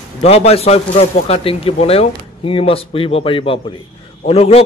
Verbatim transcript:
দহ বাই ছয় ফুটৰ পকা টেংকি বনাইও শিঙি মাছ পুহিব পাৰিব আপুনি। অনুগ্ৰহ